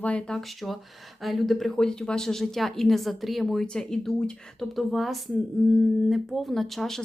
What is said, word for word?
Буває так, що люди приходять у ваше життя і не затримуються, ідуть. Тобто у вас неповна чаша